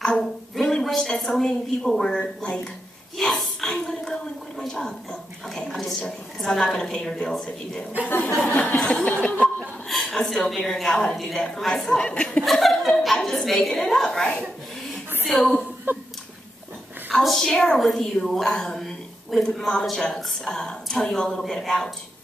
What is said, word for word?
I really wish that so many people were like, yes, I'm going to go and quit my job. No, okay, I'm just joking, because I'm not going to pay your bills if you do. I'm still figuring out how to do that for myself. I'm just making it up, right? So I'll share with you, um, with Mama Jugs, uh, tell you a little bit about